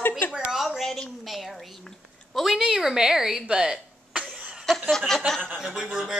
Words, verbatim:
We were already married. Well, we knew you were married, but... and we were married.